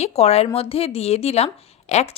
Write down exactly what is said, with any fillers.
কড়াইয়ের মধ্যে দিয়ে দিলাম এক